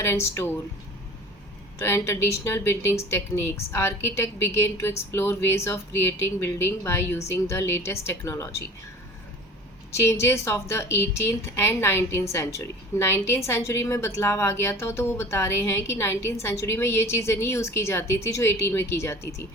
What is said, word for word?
and stone and traditional building techniques, architects began to explore ways of creating building by using the latest technology. Changes of the eighteenth and nineteen century. Nineteen century में बदलाव आ गया था, तो वो बता रहे हैं कि नाइनटीन सेंचुरी में ये चीज़ें नहीं यूज़ की जाती थी जो एटीन में की जाती थी.